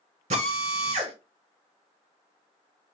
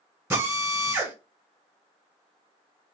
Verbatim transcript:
(no speech)